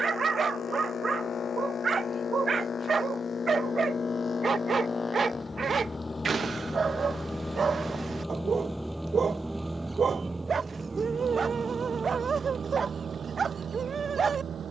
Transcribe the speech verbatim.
(no speech)